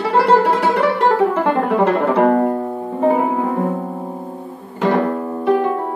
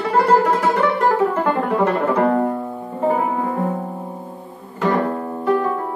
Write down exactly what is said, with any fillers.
(no speech)